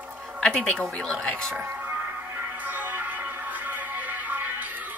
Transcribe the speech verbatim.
I think they're gonna be a little extra.